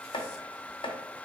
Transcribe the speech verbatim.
(no speech)